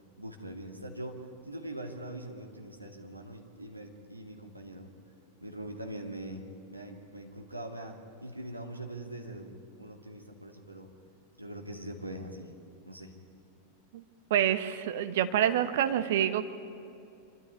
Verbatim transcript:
Mucho la bienestar. Yo siento que igual es una visión muy optimista del ser humano y, y, me- y mi compañero, mi Robbie también me, me, ha, me ha inculcado, me ha incriminado muchas veces de ser un optimista por eso, pero yo creo que sí se puede, sí, no sé. Pues yo para esas cosas sí digo